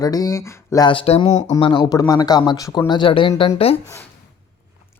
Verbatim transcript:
already last time మన ఇప్పుడు మన కామాక్షకున్న జడ ఏంటంటే